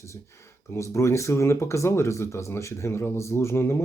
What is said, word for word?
Тому Збройні сили не показали результат, значить генерала Залужного немає.